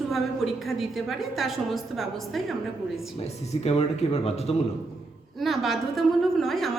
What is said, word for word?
ভাবে পরীক্ষা দিতে পারে তার সমস্ত ব্যবস্থাই আমরা করেছি। সিসি ক্যামেরাটা কি এবার বাধ্যতামূলক? না, বাধ্যতামূলক নয়।